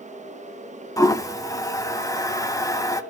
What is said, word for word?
(no speech)